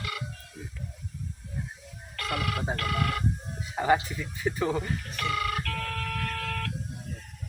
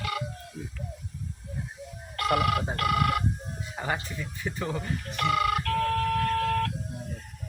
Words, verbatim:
Salah kata kata. Salah cerita tuh.